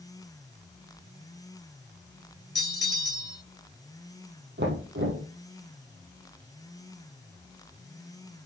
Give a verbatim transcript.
(no speech)